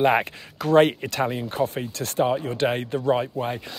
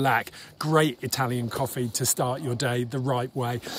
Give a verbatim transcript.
Black, great Italian coffee to start your day the right way.